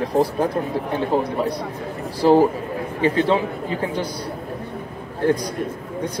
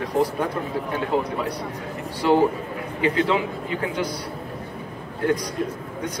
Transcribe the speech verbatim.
the host platform and the host device. So if you don't, you can just, it's, it's